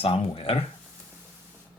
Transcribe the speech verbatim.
somewhere